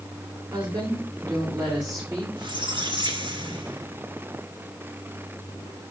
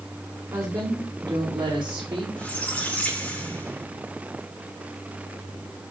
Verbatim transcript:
Husband, don't let us speak.